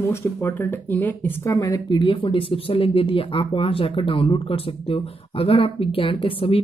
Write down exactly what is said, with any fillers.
Most important इन्हें इसका मैंने पीडीएफ में डिस्क्रिप्शन लिंक दे दिया, आप वहां जाकर डाउनलोड कर सकते हो। अगर आप विज्ञान के सभी